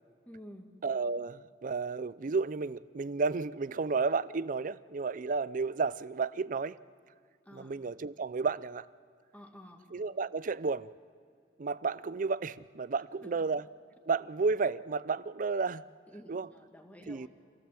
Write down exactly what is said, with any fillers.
Ừm. Ờ, và ví dụ như mình mình đang mình không nói là bạn ít nói nhá, nhưng mà ý là nếu giả sử bạn ít nói mà Ờ. mình ở chung phòng với bạn chẳng hạn. Ờ, ờ. Ví dụ bạn có chuyện buồn, mặt bạn cũng như vậy, mặt bạn cũng đơ ra, bạn vui vẻ, mặt bạn cũng đơ ra, đúng Ừm, không? ờ, đồng ý Thì luôn.